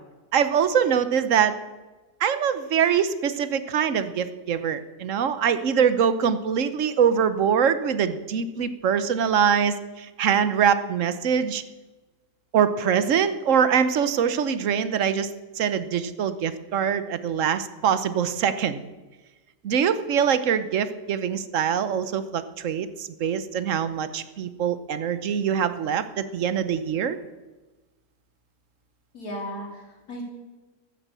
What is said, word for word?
I've also noticed that I'm a very specific kind of gift giver. You know, I either go completely overboard with a deeply personalized, hand wrapped message or present, or I'm so socially drained that I just set a digital gift card at the last possible second. Do you feel like your gift giving style also fluctuates based on how much people energy you have left at the end of the year? Yeah, I